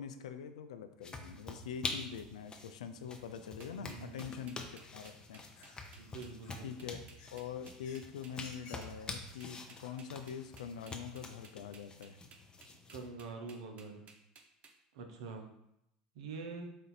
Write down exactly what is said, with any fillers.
Miss कर गए तो गलत कर देंगे, बस यही चीज़ देखना है क्वेश्चन से, वो पता चलेगा ना अटेंशन कितना रखते हैं। ठीक है, और एक मैंने ये डाला है कि कौन सा देश कंगारुओं का घर कहा जाता है? कंगारू का घर, अच्छा ये